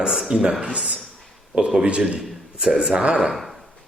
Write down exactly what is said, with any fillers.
I napis odpowiedzieli: Cezara.